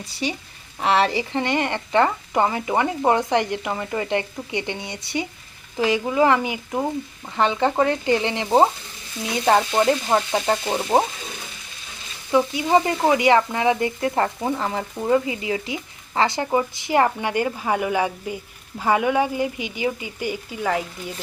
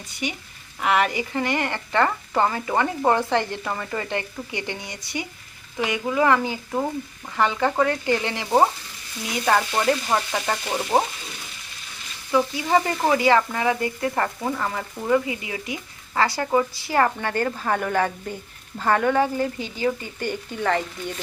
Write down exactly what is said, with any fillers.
নিয়েছি। আর এখানে একটা টমেটো, অনেক বড় সাইজের টমেটো, এটা একটু কেটে নিয়েছি। তো এগুলো আমি একটু হালকা করে টেলে নেব, নিয়ে তারপরে ভর্তাটা করব। তো কিভাবে করি আপনারা দেখতে থাকুন আমার পুরো ভিডিওটি, আশা করছি আপনাদের ভালো লাগবে। ভালো লাগলে ভিডিওটিতে একটি লাইক দিয়ে দেবেন।